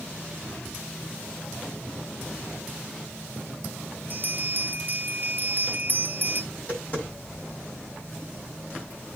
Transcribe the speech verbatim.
(no speech)